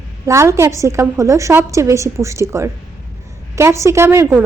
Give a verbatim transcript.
লাল capsicum হলো সবচেয়ে বেশি পুষ্টিকর। ক্যাপসিকামের গুণ